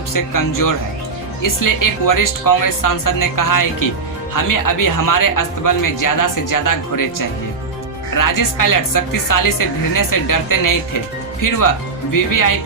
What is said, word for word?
से कमजोर है। इसलिए एक वरिष्ठ कांग्रेस सांसद ने कहा है कि हमें अभी हमारे अस्तबल में ज्यादा से ज्यादा घोड़े चाहिए। राजेश पायलट शक्तिशाली से भिड़ने से डरते नहीं थे, फिर वह वीवीआईपी